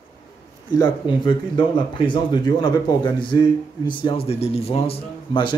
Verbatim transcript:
Il a convaincu donc la présence de Dieu. On n'avait pas organisé une séance de délivrance, machin.